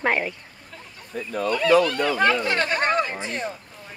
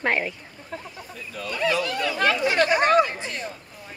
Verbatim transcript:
Smiley. No, no, no, no.